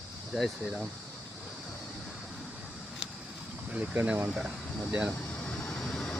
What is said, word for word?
జై శ్రీరామ్. ఇక్కడనే ఉంటా మధ్యాహ్నం.